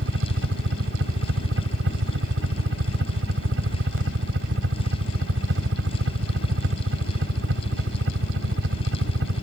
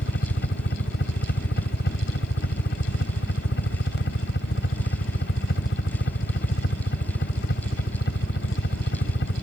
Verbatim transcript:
(no speech)